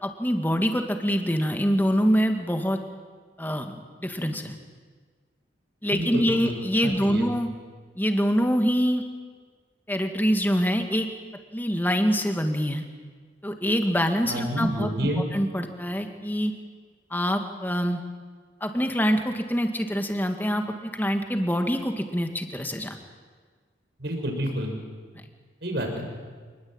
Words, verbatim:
अपनी बॉडी को तकलीफ़ देना, इन दोनों में बहुत अ, डिफ़रेंस है। लेकिन ये ये दोनों ये दोनों ही टेरिटरीज़ जो हैं, एक पतली लाइन से बंधी हैं। तो एक बैलेंस रखना बहुत इम्पोर्टेंट पड़ता है कि आप अम, अपने क्लाइंट को कितने अच्छी तरह से जानते हैं, आप अपने क्लाइंट के बॉडी को कितने अच्छी तरह से जानते हैं। राइट।